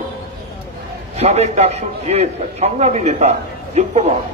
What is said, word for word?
সাবেক ডাকসু সংগ্রামী নেতা যুগ্ম